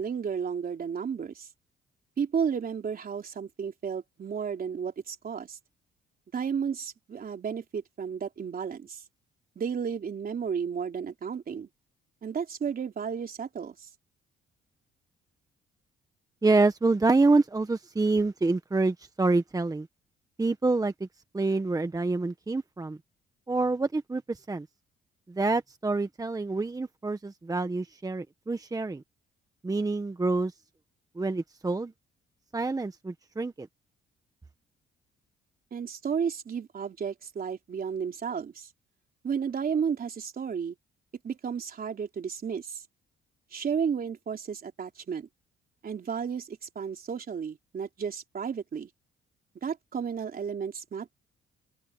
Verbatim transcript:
linger longer than numbers. People remember how something felt more than what it's cost. Diamonds uh, benefit from that imbalance. They live in memory more than accounting, and that's where their value settles. Yes, well, diamonds also seem to encourage storytelling. People like to explain where a diamond came from or what it represents. That storytelling reinforces value sharing through sharing. Meaning grows when it's told. Silence would shrink it. And stories give objects life beyond themselves. When a diamond has a story, it becomes harder to dismiss. Sharing reinforces attachment, and values expand socially, not just privately. That communal elements matter.